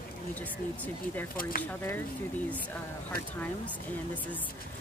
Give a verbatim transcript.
We just need to be there for each other through these uh, hard times, and this is